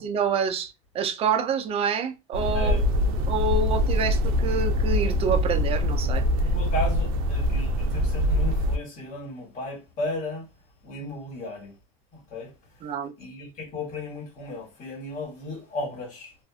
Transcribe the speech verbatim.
ensinou as, as cordas, não é? Ou, certo. ou, ou tiveste que, que ir tu aprender, não sei. No meu caso, eu, eu tive sempre uma influência grande do meu pai para o imobiliário, ok? Não. E o que é que eu aprendi muito com ele? Foi a nível de obras.